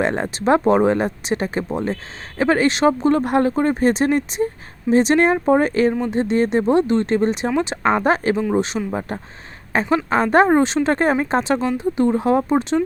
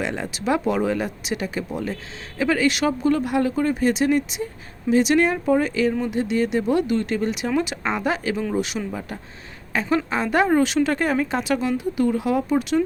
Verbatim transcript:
এলাচ বা বড় এলাচ যেটাকে বলে। এবার এই সবগুলো ভালো করে ভেজে নিচ্ছি। ভেজে নেওয়ার পরে এর মধ্যে দিয়ে দেব দুই টেবিল চামচ আদা এবং রসুন বাটা। এখন আদা রসুনটাকে আমি কাঁচা গন্ধ দূর হওয়া পর্যন্ত